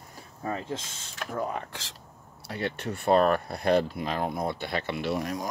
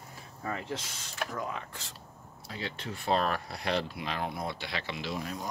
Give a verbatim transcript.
Alright, just relax. I get too far ahead and I don't know what the heck I'm doing anymore.